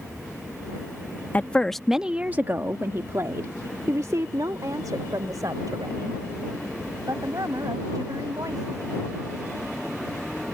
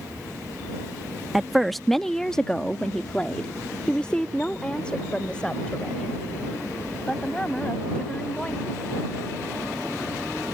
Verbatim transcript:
At first, many years ago, when he played, he received no answer from the subterranean, but the murmur of shivering voices.